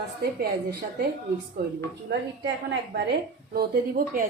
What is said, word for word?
আস্তে পেঁয়াজের সাথে মিক্স করে দিব। চুলার হিটটা এখন একবারে লোতে দিব। পেঁয়াজ